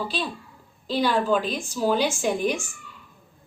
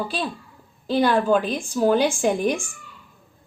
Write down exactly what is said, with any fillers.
Okay, in our body, smallest cell is